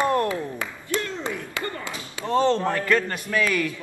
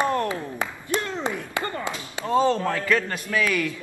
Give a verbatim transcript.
Oh. Fury, come on. Oh my goodness me.